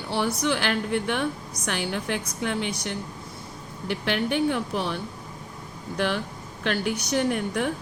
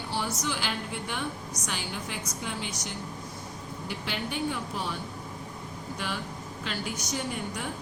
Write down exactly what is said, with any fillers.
also end with the sign of exclamation, depending upon the condition in the